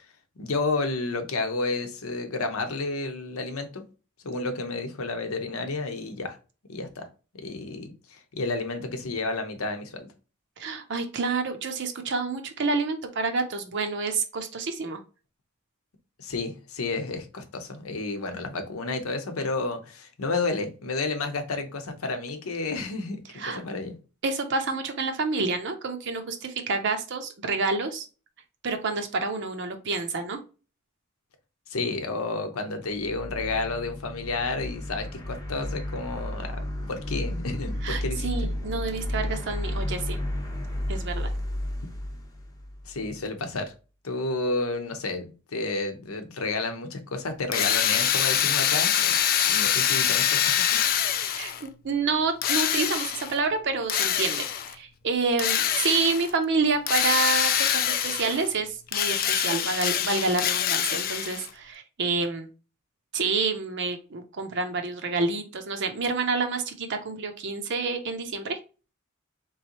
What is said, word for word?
Yo lo que hago es eh, gramarle el alimento, según lo que me dijo la veterinaria, y ya, y ya está. Y, y el alimento que se lleva la mitad de mi sueldo. Ay, claro, yo sí he escuchado mucho que el alimento para gatos, bueno, es costosísimo. Sí, sí, es, es costoso. Y bueno, las vacunas y todo eso, pero no me duele. Me duele más gastar en cosas para mí que, que cosas para ella. Eso pasa mucho con la familia, ¿no? Como que uno justifica gastos, regalos, pero cuando es para uno, uno lo piensa, ¿no? Sí, o cuando te llega un regalo de un familiar y sabes que es costoso, es como, ah, ¿por qué? ¿Por qué lo hiciste? Sí, no debiste haber gastado en mí. Oye, sí, es verdad. Sí, suele pasar. Tú, no sé, te, te regalan muchas cosas, te regalonean, como decimos acá. No sé si conoces esa expresión. No, no utilizamos esa palabra, pero se entiende. Eh, sí, mi familia para fechas especiales es muy especial, valga, valga la redundancia. Entonces, em, sí, me compran varios regalitos. No sé, mi hermana la más chiquita cumplió quince en diciembre